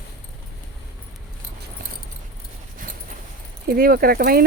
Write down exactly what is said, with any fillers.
ఇది ఒక రకమైన